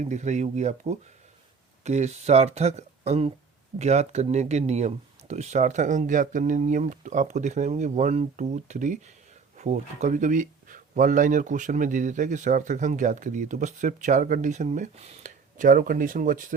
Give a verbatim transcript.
दिख रही होगी आपको कि सार्थक अंक ज्ञात करने के नियम। तो इस सार्थक अंक ज्ञात करने के नियम तो आपको दिख रहे होंगे वन टू थ्री फोर। तो कभी कभी वन लाइनर क्वेश्चन में दे देता है कि सार्थक अंक ज्ञात करिए। तो बस सिर्फ चार कंडीशन में चारों कंडीशन को अच्छे से